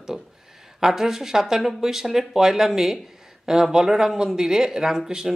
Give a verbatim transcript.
আঠারোশো সাতানব্বই সালের পয়লা মে বলরাম মন্দিরে রামকৃষ্ণ